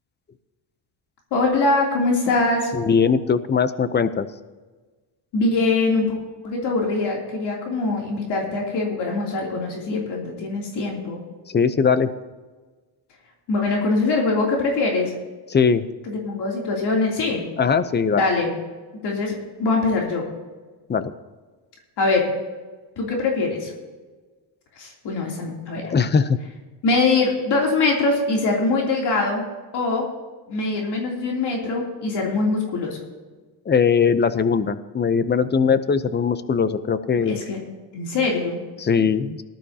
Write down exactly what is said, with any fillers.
Hola, ¿cómo estás? Bien, ¿y tú qué más me cuentas? Bien, un po- poquito aburrida. Quería como invitarte a que jugáramos algo. No sé si de pronto tienes tiempo. Sí, sí, dale. Bueno, ¿conoces el juego que prefieres? Sí, Que te pongo situaciones. Sí, ajá, sí, dale, dale. Entonces, voy a empezar yo. dale. A ver, ¿tú qué prefieres? Uy, no, esta no. A ver. Medir dos metros y ser muy delgado o medir menos de un metro y ser muy musculoso. Eh, la segunda, medir menos de un metro y ser muy musculoso, creo que Es que, en serio. sí.